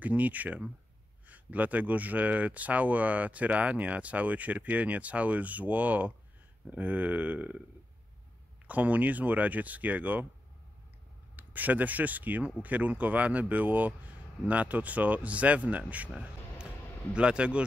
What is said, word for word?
gniciem, dlatego że cała tyrania, całe cierpienie, całe zło yy, komunizmu radzieckiego przede wszystkim ukierunkowane było na to, co zewnętrzne. Dlatego,